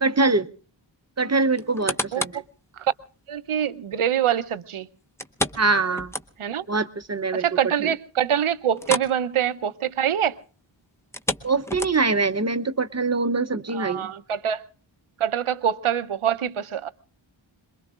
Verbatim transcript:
कटहल। कटहल मेरे को बहुत वो पसंद है। कटहल की ग्रेवी वाली सब्जी हाँ, है ना? बहुत पसंद है मेरे अच्छा, को कटहल के कटहल। कटहल के कोफ्ते भी बनते हैं, कोफ्ते खाई है? कोफ्ते नहीं खाए मैंने मैंने तो कटहल नॉर्मल सब्जी खाई। हाँ, कटहल कटहल का कोफ्ता भी बहुत ही पसंद